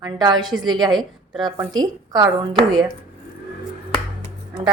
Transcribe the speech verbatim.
आणि डाळ शिजलेली आहे तर आपण ती काढून घेऊया.